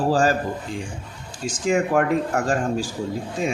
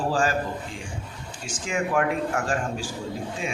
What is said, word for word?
हुआ है वो ये है। इसके अकॉर्डिंग अगर हम इसको लिखते हैं